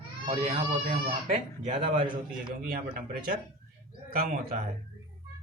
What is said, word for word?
और यहाँ बोलते हैं वहाँ पे ज़्यादा बारिश होती है, क्योंकि यहाँ पर टेम्परेचर कम होता है।